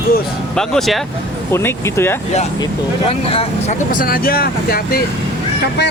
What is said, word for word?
Bagus. Bagus ya? Unik gitu ya? Ya. Gitu. Cuman uh, satu pesan aja, hati-hati. Copet.